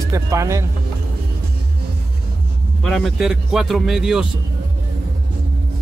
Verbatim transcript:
este panel para meter cuatro medios